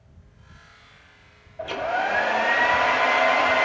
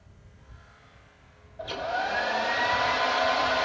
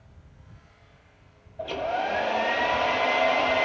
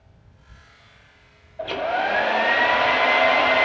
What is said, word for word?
(no speech)